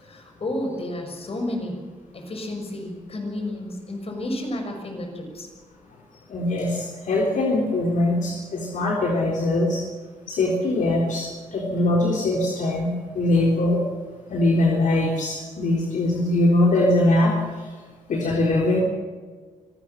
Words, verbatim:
Oh, there are so many. Efficiency, convenience, information at our fingertips. Yes, healthcare improvements, smart devices, safety apps, technology saves time, labor, and even lives these days. You know there is an app which are delivering